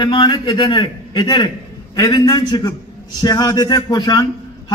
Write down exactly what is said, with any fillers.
emanet ederek, ederek evinden çıkıp şehadete koşan